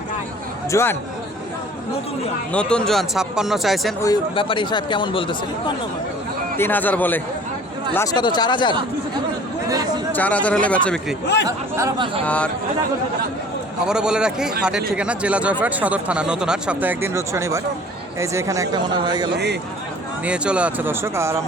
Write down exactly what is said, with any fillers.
জোয়ান নতুন জোয়ান ছাপ্পান্ন চাইছেন, ওই ব্যাপারে হিসাব কেমন বলতেছে? তিন হাজার বলে। লাস্ট কত? চার হাজার চার হাজার হলে বেচা বিক্রি। আর আবারও বলে রাখি, হাটের ঠিকানা জেলা জয়পুরহাট, সদর থানা, নতুন হাট, সপ্তাহে একদিন রোজ শনিবার। এই যে এখানে একটা মনে হয়ে গেল, নিয়ে চলে যাচ্ছে দর্শক। আর